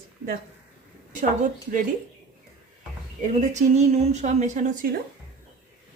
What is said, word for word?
দেখো শরবত রেডি। এর মধ্যে চিনি নুন সব মেশানো ছিল।